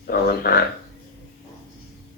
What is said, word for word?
ต่อปัญหา